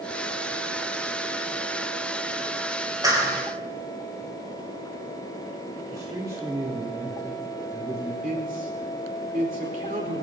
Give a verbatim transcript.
It's it's a counter